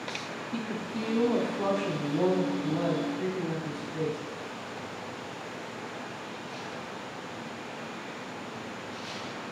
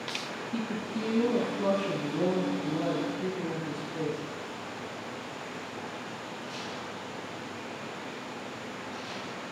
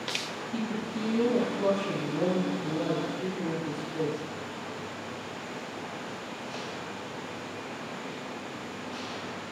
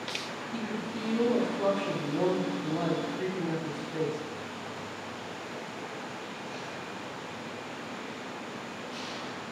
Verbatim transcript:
He knew a flush of warm blood creeping up his face.